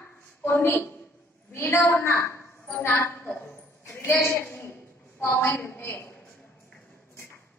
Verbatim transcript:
కొన్ని మీలో ఉన్న కొన్ని ఆత్మతో రిలేషన్ ని ఫామ్ అయి ఉంటే